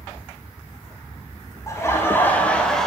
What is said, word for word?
(no speech)